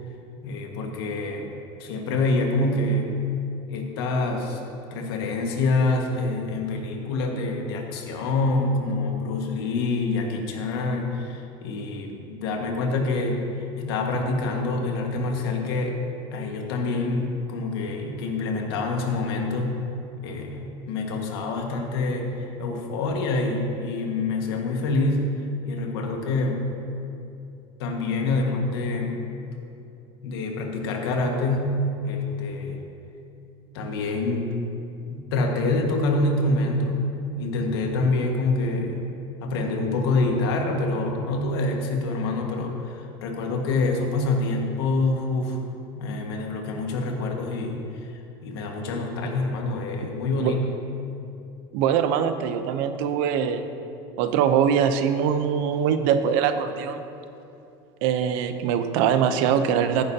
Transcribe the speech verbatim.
eh, porque siempre veía como que estas referencias eh, en películas de, de acción como Bruce Lee, Jackie Chan, y darme cuenta que estaba practicando el arte marcial que a ellos también como que, que implementaban en su momento, eh, me causaba bastante euforia y, y me hacía muy feliz. Y recuerdo que también, además de, de practicar karate, este, también traté de tocar un instrumento. Intenté también como que aprender un poco de guitarra, pero no tuve éxito, hermano. Pero recuerdo que esos pasatiempos, uf, eh, me desbloquean muchos recuerdos y, y me da mucha nostalgia, hermano. Es muy Bu- bonito. Bueno, hermano, este, yo también tuve otro hobby así muy, muy después del acordeón, eh, que me gustaba demasiado, que era el